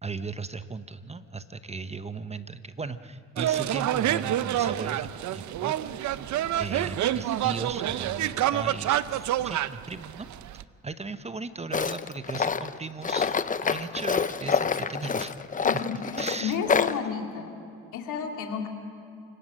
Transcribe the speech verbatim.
a vivir los tres juntos, ¿no? Hasta que llegó un momento en que, bueno, en su tiempo, eh, primos, ¿no? Ahí también fue bonito, la verdad, porque crecer con primos bien chévere, porque es entretenido. Es bonito, es algo que nunca